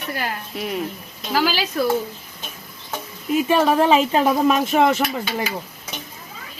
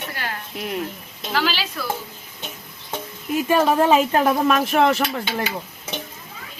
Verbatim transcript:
নামাইলাইছো ই তেল দাদা লাই তেল দাদা মাংস সম্পর্ক লাগবো